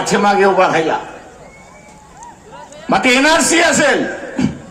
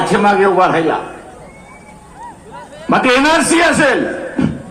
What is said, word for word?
मागे उभा राहिला. मग एनआरसी असेल,